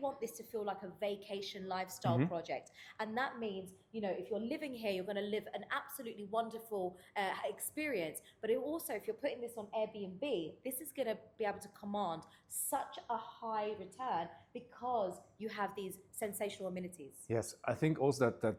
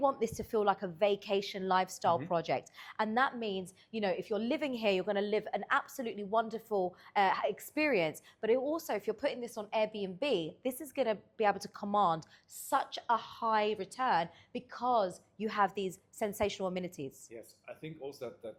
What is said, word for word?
want this to feel like a vacation lifestyle mm-hmm. project. And that means, you know, if you're living here, you're going to live an absolutely wonderful uh, experience. But it also, if you're putting this on Airbnb, this is going to be able to command such a high return because you have these sensational amenities. Yes, I think also that, that